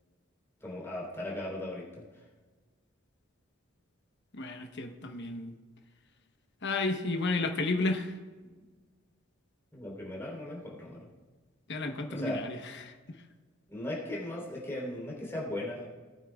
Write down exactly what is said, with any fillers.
como adaptar a Carol ahorita. Bueno, es que también... Ay, y bueno, ¿y las películas? La primera no la encuentro mal. Yo la encuentro O sea, ordinaria. no es que no, es que no es que sea buena,